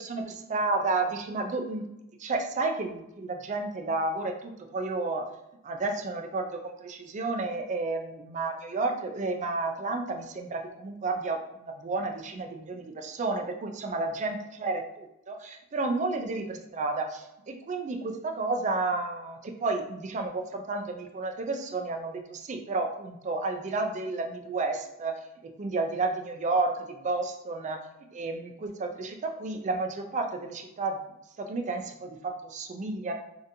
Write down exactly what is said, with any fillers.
persone per strada, dici ma do, cioè, sai che, che la gente lavora e tutto, poi io adesso non ricordo con precisione, eh, ma New York, eh, ma Atlanta mi sembra che comunque abbia una buona decina di milioni di persone, per cui insomma la gente c'era e tutto, però non le vedevi per strada e quindi questa cosa che poi diciamo confrontandomi con altre persone hanno detto sì, però appunto al di là del Midwest e quindi al di là di New York, di Boston e queste altre città qui, la maggior parte delle città statunitensi poi di fatto somigliano